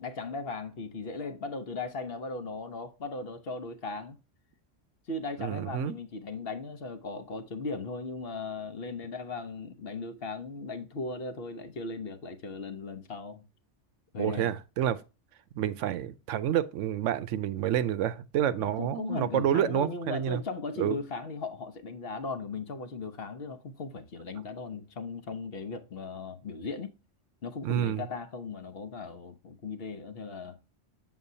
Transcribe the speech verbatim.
đai trắng đai vàng thì thì dễ lên, bắt đầu từ đai xanh nó bắt đầu nó nó bắt đầu nó cho đối kháng, chứ đai trắng đai vàng thì mình chỉ đánh đánh nó có có chấm điểm thôi, nhưng mà lên đến đai vàng đánh đối kháng đánh thua nữa thôi, lại chưa lên được, lại chờ lần lần sau. Hơi Ồ thế đen. à, tức là mình phải thắng được bạn thì mình mới lên được à? Tức là không nó không nó hẳn có phải đối luyện thắng đúng đâu, không? nhưng Hay là mà như nào? trong quá trình Ừ. đối kháng thì họ họ sẽ đánh giá đòn của mình trong quá trình đối kháng, chứ nó không không phải chỉ là đánh giá đòn trong trong cái việc ờ, biểu diễn ấy, nó không Ừ. không chỉ kata không mà nó có cả kumite nữa, thế là